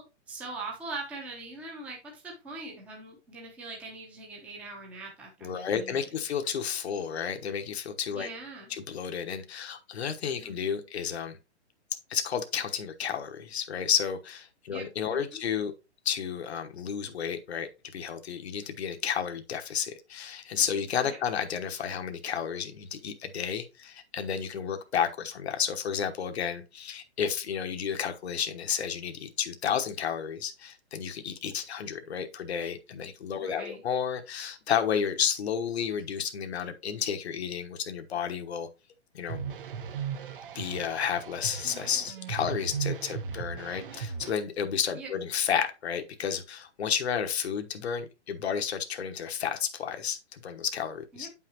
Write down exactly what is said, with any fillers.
so awful after I've done eating them. I'm like, "What's the point if I'm gonna feel like I need to take an eight-hour nap after I'm done Right, they eating make you this?" feel too full, right? They make you feel too, like, Yeah. too bloated, and another thing you can Mhm. do is, um, it's called counting your calories, right? So, you know, Yep. in order Mhm. to to, um, lose weight, right, to be healthy, you need to be in a calorie deficit, and so you gotta Yep. kinda identify how many calories you need to eat a day, and then you can work backwards from that. So, for example, again, if, you know, you do a calculation that says you need to eat two thousand calories, then you can eat eighteen hundred, right, per day, and then you can lower that a little Right. more. That way, you're slowly reducing the amount of intake you're eating, which then your body will, you know, be uh, have less less calories to, to burn, right? So then it'll be start Yep. burning fat, right? Because once you run out of food to burn, your body starts turning to fat supplies to burn those calories. Yep.